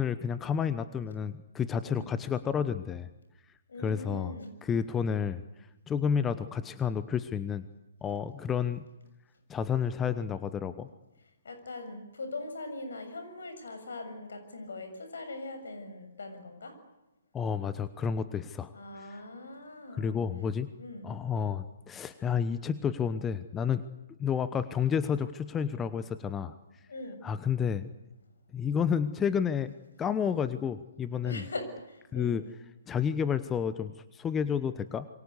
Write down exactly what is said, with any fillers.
을 그냥 가만히 놔두면은 그 자체로 가치가 떨어진대. 그래서 음, 그 돈을 조금이라도 가치가 높일 수 있는 어, 그런 자산을 사야 된다고 하더라고. 약간 부동산이나 현물 자산 같은 거에 투자를 해야 된다는 건가? 어, 맞아. 그런 것도 있어. 아, 그리고 뭐지? 어, 음, 어, 야, 이 책도 좋은데 나는 너 아까 경제서적 추천해 주라고 했었잖아. 아, 음. 근데 이거는 최근에 까먹어가지고 이번엔 그 자기계발서 좀 소- 소개해줘도 될까?